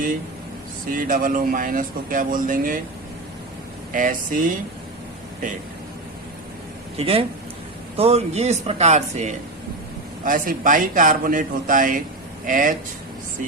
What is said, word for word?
C double O minus को क्या बोल देंगे, एसीटेट। ठीक है, तो ये इस प्रकार से ऐसे बाई कार्बोनेट होता है एच सी